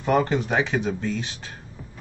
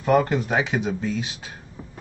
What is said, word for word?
Falcons, that kid's a beast.